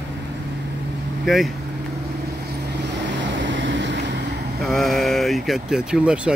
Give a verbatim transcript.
Okay. Uh, you got uh, two left sides.